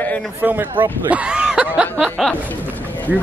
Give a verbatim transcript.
And film it properly.